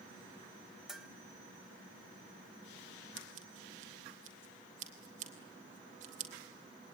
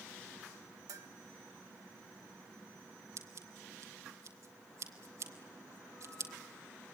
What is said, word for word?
(no speech)